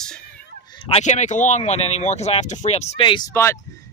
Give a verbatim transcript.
I can't make a long one anymore because I have to free up space, but